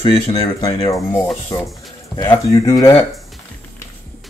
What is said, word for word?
fish and everything there or more. So after you do that,